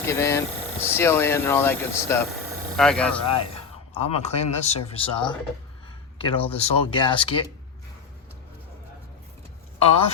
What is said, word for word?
it in, seal in, and all that good stuff. All right, guys. All right. I'm going to clean this surface off. Get all this old gasket off.